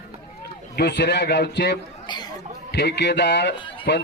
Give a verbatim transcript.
दुसऱ्या गावचे ठेकेदार